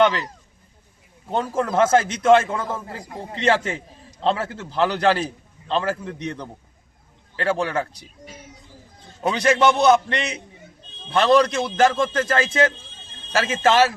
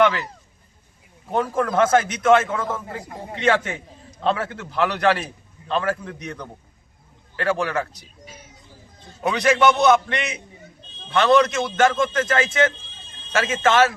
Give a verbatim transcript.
হবে কোন কোন ভাষায় দিতে হয় গণতান্ত্রিক প্রক্রিয়াতে আমরা কিন্তু ভালো জানি, আমরা কিন্তু দিয়ে দেবো, এটা বলে রাখছি। অভিষেক বাবু, আপনি ভাঙড়কে উদ্ধার করতে চাইছেন, তার কি তার